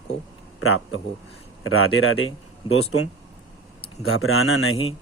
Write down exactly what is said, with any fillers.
को प्राप्त हो। राधे राधे दोस्तों, घबराना नहीं,